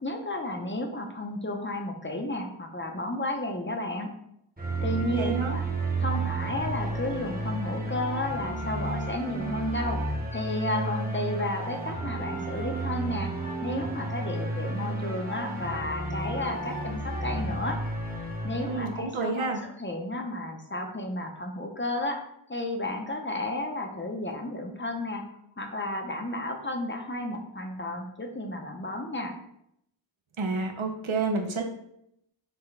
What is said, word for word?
nhất á là nếu mà phân chưa phai một kỹ nè, hoặc là bón quá dày đó bạn. Tuy nhiên Vậy á, không phải á là cứ dùng phân hữu cơ á là sâu bọ sẽ nhiều hơn đâu. Thì à, còn tùy vào cái cách mà bạn xử lý phân nè, nếu mà cái điều kiện môi trường á và cái à, cách chăm sóc cây nữa. Nếu mà ừm, cái cũng sâu tùy bọ ha. xuất hiện á mà sau khi mà phân hữu cơ á, thì bạn có thể là thử giảm lượng phân nè, hoặc là đảm bảo phân đã hoai mục hoàn toàn trước khi mà bạn bón nha. À, ok mình sẽ